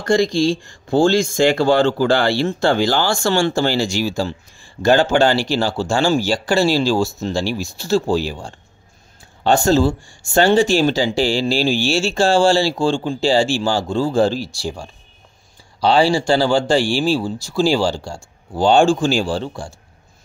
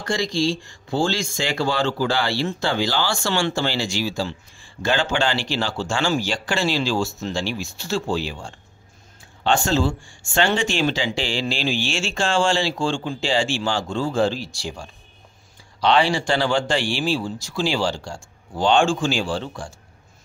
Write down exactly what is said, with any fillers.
ఆఖరికి పోలీస్ శాఖ వారు కూడా ఇంత విలాసవంతమైన జీవితం గడపడానికి నాకు ధనం ఎక్కడి నుండి వస్తుందని విస్తుపోయేవారు. అసలు సంగతి ఏమిటంటే నేను ఏది కావాలని కోరుకుంటే అది మా గురువుగారు ఇచ్చేవారు. ఆయన తన వద్ద ఏమీ ఉంచుకునేవారు కాదు, వాడుకునేవారు కాదు.